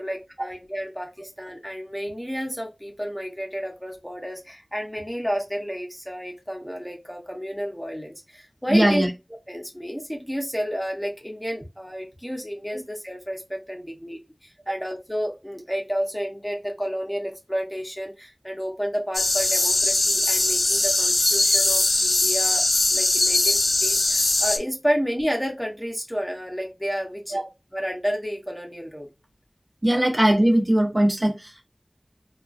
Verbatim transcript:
like uh, India and Pakistan, and millions of people migrated across borders, and many lost their lives uh, in com- uh, like uh, communal violence. Why Yeah, it is yeah. importance means it gives self uh, like Indian uh, it gives Indians the self respect and dignity, and also mm, it also ended the colonial exploitation and opened the path for democracy and making the constitution of India like in nineteen fifties uh, inspired many other countries to uh, like they are which were under the colonial rule. Yeah, like I agree with your points. Like